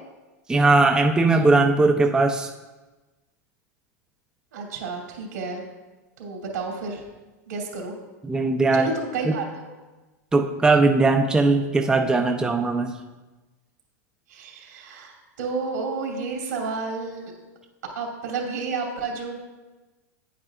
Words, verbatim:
यहाँ एमपी में बुरहानपुर के पास। अच्छा ठीक है, तो बताओ फिर, गेस करो। विंध्या चलो तुक्का ही मार दो। तुक्का विंध्याचल के साथ जाना चाहूंगा मैं। तो ये सवाल, आप मतलब ये आपका जो